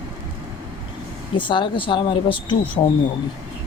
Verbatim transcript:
ये सारा का सारा हमारे पास टू फॉर्म में होगी।